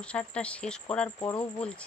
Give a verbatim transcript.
প্রসাদটা শেষ করার পরেও বলছি